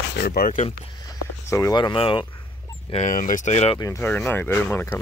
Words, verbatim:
They were barking. So we let them out, and they stayed out the entire night. They didn't want to come